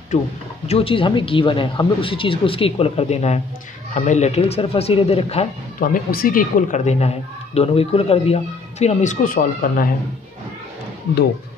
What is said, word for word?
To, जो चीज़ हमें given है हमें उसी चीज़ को उसके इक्वल कर देना है। हमें लेटरल सरफेस एरिया दे रखा है तो हमें उसी के इक्वल कर देना है, दोनों को इक्वल कर दिया। फिर हमें इसको सॉल्व करना है। दो